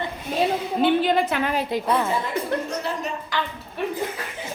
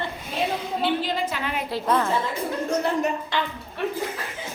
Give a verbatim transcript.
ನಿಮ್ಗೆಲ್ಲ ಚೆನ್ನಾಗೈತೈತಾ?